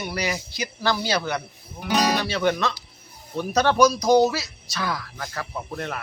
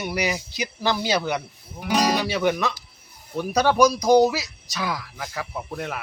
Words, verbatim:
แน่คิดน้ำเมียเพื่อนคิดน้ำเมียเพื่อนเนาะคุณธนพลโทวิชานะครับขอบคุณหลาย